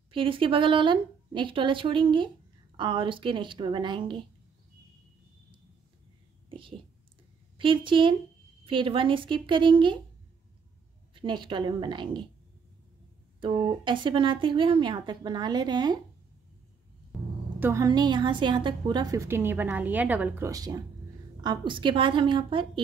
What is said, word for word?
फिर इसके बगल वाला नेक्स्ट वाला छोड़ेंगे और उसके नेक्स्ट में बनाएंगे। देखिए फिर चेन, फिर वन स्किप करेंगे, नेक्स्ट वाले में बनाएंगे। तो ऐसे बनाते हुए हम यहाँ तक बना ले रहे हैं। तो हमने यहाँ से यहाँ तक पूरा फिफ्टीन ये बना लिया डबल क्रोशिया। अब उसके बाद हम यहाँ पर